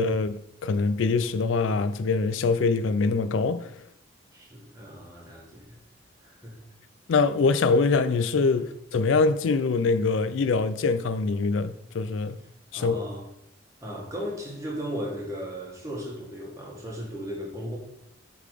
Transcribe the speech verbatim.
呃，可能比利时的话，这边人消费力可能没那么高。是呃了解。那我想问一下，你是怎么样进入那个医疗健康领域的？就是生活。哦，啊，跟其实就跟我这个硕士读的有关。我硕士读这个公共。